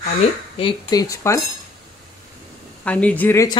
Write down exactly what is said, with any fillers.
आणि एक तेजपान आणि जिरे